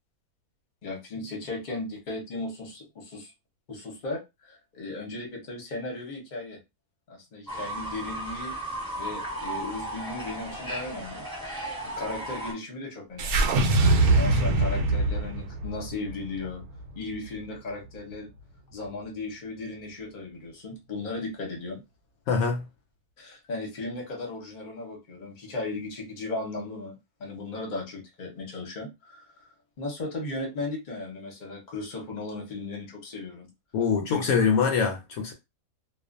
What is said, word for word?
Yani film seçerken dikkat ettiğim husus, husus, hususlar e, öncelikle tabii senaryo ve hikaye. Aslında hikayenin derinliği ve e, özgünlüğü benim için daha önemli. Karakter gelişimi de çok önemli. Mesela karakterler hani nasıl evriliyor? İyi bir filmde karakterler zamanı değişiyor, derinleşiyor tabii biliyorsun. Bunlara dikkat ediyorum. Hı hı. Yani film ne kadar orijinal ona bakıyorum. Hikaye ilgi çekici ve anlamlı mı? Hani bunlara daha çok dikkat etmeye çalışıyorum. Ondan sonra tabii yönetmenlik de önemli. Mesela Christopher Nolan'ın filmlerini çok seviyorum. Oo, çok severim var ya. Çok se-